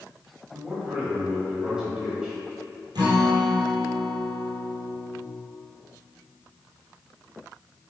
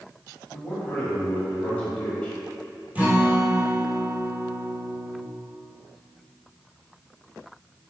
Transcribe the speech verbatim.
What are the percentage?